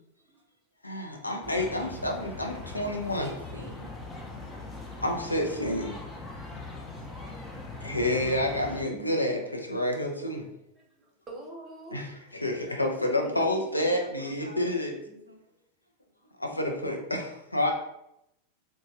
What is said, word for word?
I'm eight, I'm seven, I'm twenty-one. I'm sixteen. Yeah, I got me a good actress right here too. Ooh. I'm finna post that, bitch. I'm finna put it.